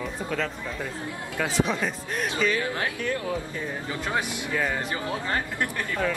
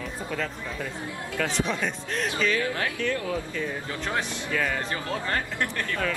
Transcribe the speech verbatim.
そこで暑かったですね。お疲れ様です。Here, here or here? Your choice. Yeah. It's your vlog, mate.